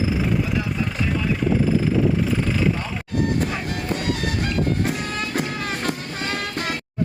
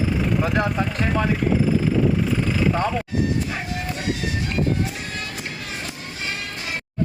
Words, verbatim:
ప్రజా సంక్షేమానికి తాము